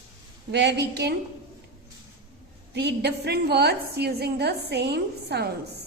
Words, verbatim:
where we can read different words using the same sounds.